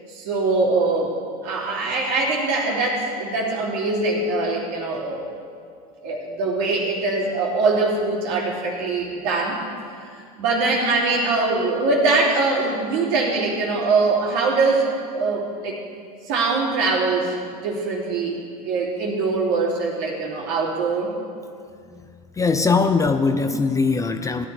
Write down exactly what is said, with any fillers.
So uh, I, I think that that's that's amazing. Uh, like you know, eh, the way it is, uh, all the foods are differently done. But then I mean, uh, with that, uh, you tell me, like you know, uh, how does uh, like sound travels differently, uh, indoor versus like you know outdoor? Yeah, sound uh, will definitely uh, travel